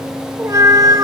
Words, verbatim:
(no speech)